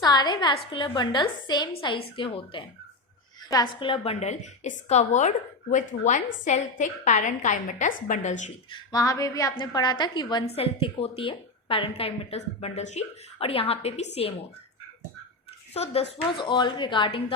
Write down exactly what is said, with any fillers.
सारे vascular bundles same size के होते हैं। Vascular bundle is covered with one cell thick parenchymatous bundle sheath. वहाँ पे भी आपने पढ़ा था कि वन सेल थिक होती है पैरेन्काइमेटस बंडल शीट, और यहाँ पे भी सेम होता है। So this was all regarding the